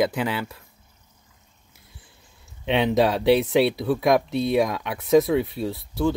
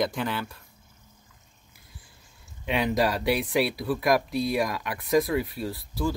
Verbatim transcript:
ten amp, and uh, they say to hook up the uh, accessory fuse to